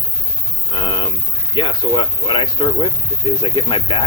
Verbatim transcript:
Um, yeah, so what, what I start with is I get my bat.